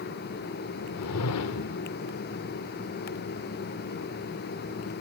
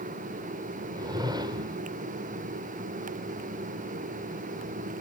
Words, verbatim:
(no speech)